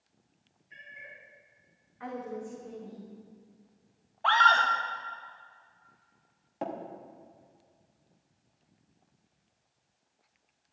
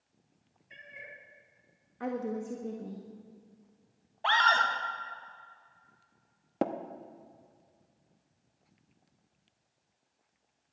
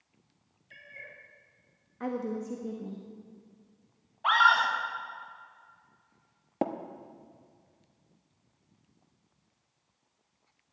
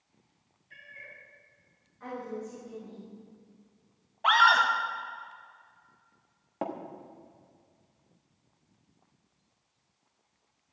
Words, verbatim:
I will do as you bid me.